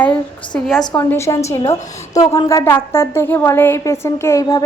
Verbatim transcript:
Serious condition ছিল। তো ওখানকার ডাক্তার দেখে বলে এই পেশেন্টকে এইভাবে